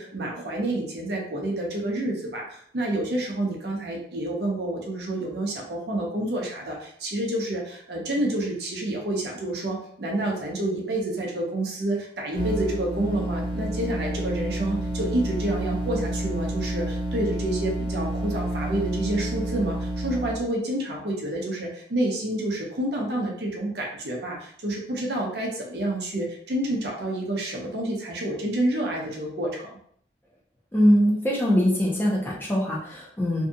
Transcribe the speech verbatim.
蛮怀念以前在国内的这个日子吧。那有些时候你刚才也有问过我，就是说有没有想过换个工作啥的，其实就是呃，真的就是其实也会想，就是说，难道咱就一辈子在这个公司打一辈子这个工了吗？那接下来这个人生就一直这样要过下去吗？就是对着这些比较枯燥乏味的这些数字吗？说实话，就会经常会觉得就是内心就是空荡荡的这种感觉吧，就是不知道该怎么样去真正找到一个什么东西才是我真正热爱的这个过程。嗯，非常理解你现在的感受哈。嗯。